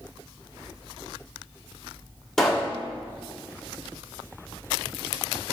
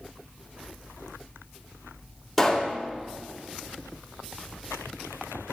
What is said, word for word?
(no speech)